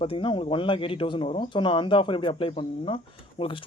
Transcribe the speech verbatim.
பார்த்தீங்கன்னா உங்களுக்கு one lakh eighty thousand வரும். ஸோ நான் அந்த ஆஃபர் எப்படி அப்ளை பண்ணணும்னா உங்களுக்கு